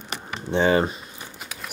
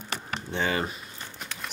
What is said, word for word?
Nah.